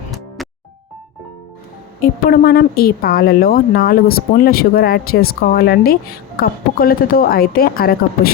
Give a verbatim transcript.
ఇప్పుడు మనం ఈ పాలలో నాలుగు స్పూన్ల షుగర్ యాడ్ చేసుకోవాలండి. కప్పు కొలతతో అయితే అరకప్పు